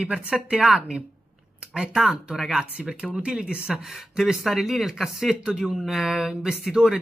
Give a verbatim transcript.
per sette anni. È tanto, ragazzi, perché un utilities deve stare lì nel cassetto di un eh, investitore